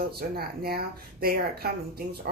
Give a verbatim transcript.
are not now. They are coming. Things are